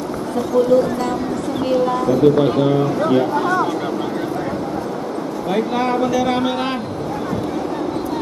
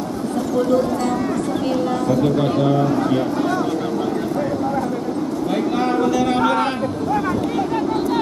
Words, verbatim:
sepuluh, enam, sembilan. Satu kosong, ya. Baiklah, bendera merah.